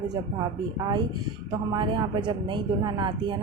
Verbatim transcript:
जब भाभी आई तो हमारे यहाँ पर जब नई दुल्हन आती है ना